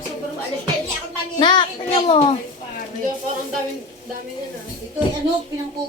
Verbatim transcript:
Nak, tingnan mo. Parang dami, dami na na. Ito ay ano, pinangko.